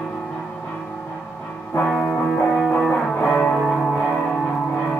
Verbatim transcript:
(no speech)